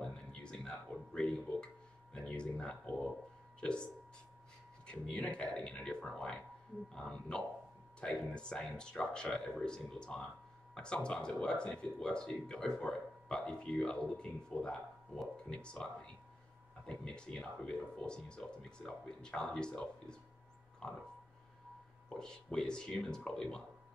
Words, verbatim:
and then using that, or reading a book and then using that, or just communicating in a different way. Um, not taking the same structure every single time. Like sometimes it works, and if it works for you, go for it. But if you are looking for that, what can excite me, I think mixing it up a bit, or forcing yourself to mix it up a bit and challenge yourself is kind of what we as humans probably want.